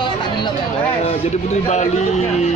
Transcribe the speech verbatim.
Jadi Putri Bali.